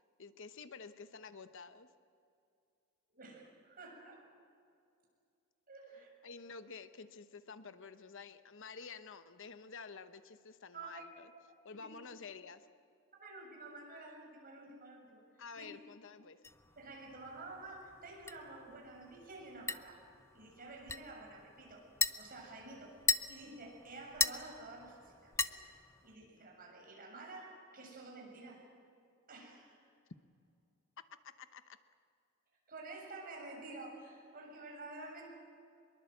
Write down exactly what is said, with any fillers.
Es que sí, pero es que están agotados. Ay, no, qué, qué chistes tan perversos. Ay, María, no, dejemos de hablar de chistes tan malos. Volvámonos serias. El último, Manuela, el último, el último, el último. A ver, cuéntame pues. Deja que tu mamá, mamá, tengo una buena noticia y una mala. Y dice, a ver, dime la buena, Pepito. O sea, Jaimito. Y dice, he aprobado todas las físicas. Y dice la madre, y la mala, que es todo mentira. Con esta me retiro, porque verdaderamente